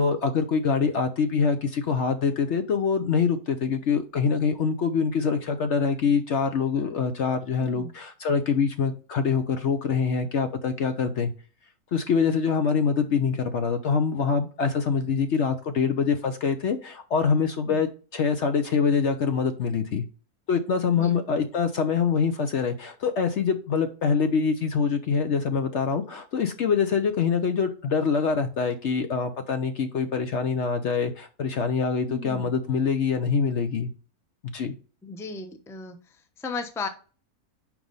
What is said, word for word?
और अगर कोई गाड़ी आती भी है, किसी को हाथ देते थे, तो वो नहीं रुकते थे क्योंकि कहीं न कहीं उनको भी उनकी सुरक्षा का डर है कि चार लोग अ, चार जो है लोग सड़क के बीच में खड़े होकर रोक रहे हैं, क्या पता क्या कर दें। तो उसकी वजह से जो है हमारी मदद भी नहीं कर पा रहा था। तो हम वहाँ ऐसा समझ लीजिए कि रात को डेढ़ बजे फँस गए थे और हमें सुबह छह साढ़े छह बजे जाकर मदद मिली थी। तो इतना सम हम हुँ। अ, इतना समय हम वहीं फँसे रहे। तो ऐसी जब मतलब पहले भी ये चीज़ हो चुकी है, जैसा मैं बता रहा हूँ, तो इसकी वजह से जो कहीं न कहीं जो डर लगा रहता है कि अ, पता नहीं कि कोई परेशानी ना आ जाए, परेशानी आ गई तो क्या हुँ। मदद मिलेगी या नहीं मिलेगी? जी। जी, अ, समझ पा